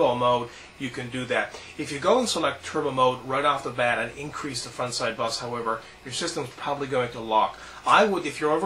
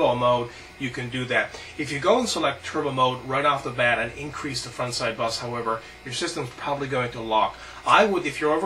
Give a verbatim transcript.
mode, you can do that. If you go and select turbo mode right off the bat and increase the front side bus, however, your system's probably going to lock. I would, if you're over